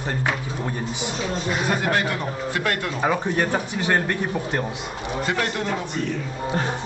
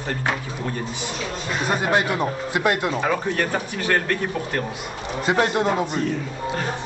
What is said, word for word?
habitant qui est pour Yanis. Ça c'est pas étonnant, c'est pas étonnant. Alors qu'il y a Tartine G L B qui est pour Terence. C'est pas étonnant non plus.